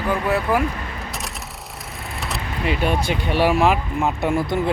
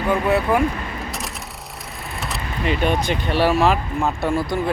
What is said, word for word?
করবো এখন। এটা হচ্ছে খেলার মাঠ, মাঠটা নতুন করে